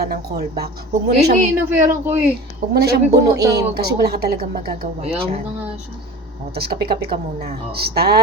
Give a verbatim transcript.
ng callback. Huwag mo na eh, siyang... Eh, inaferan ko eh. Huwag mo na Sabi siyang bunuin kasi wala ka talagang magagawa dyan. Ayaw mo na nga siya. O, tapos kape-kape ka muna. Oh. Stop.